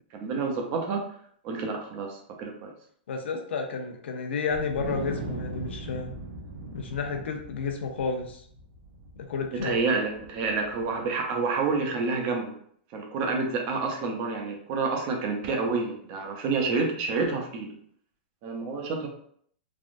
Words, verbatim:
أكمّلها وأضبّطها، قُلت لأ خلاص هو كده كويس. بس يا اسطى كان كان ايديه يعني بره جسمه، يعني مش مش ناحية ج- جسمه خالص. ده كرة شراب. متهيأ لك، متهيأ لك، هو بيح هو حاول يخلّيها جنبه، فالكرة قامت زقّاه أصلًا برّه، يعني الكرة أصلًا كانت جاية قوية، ده رافينيا شايط شايطها في إيده، فلمّا هو شاطها